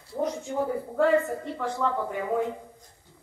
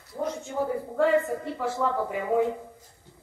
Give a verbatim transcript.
Лошадь чего-то испугается и пошла по прямой